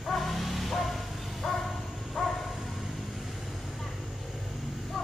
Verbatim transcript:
(no speech)